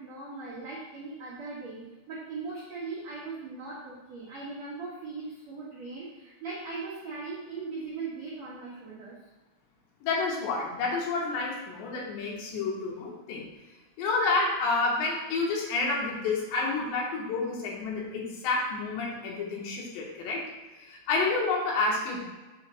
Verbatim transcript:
normal like any other day, but emotionally I was not okay. I remember feeling so drained, like I was carrying invisible weight on my shoulders. That is what that is what life, you know, that makes you to know think, you know, that uh, when you just end up with this, I would like to go to the segment, the exact moment everything shifted, correct? I really want to ask you